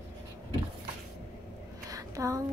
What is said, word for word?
当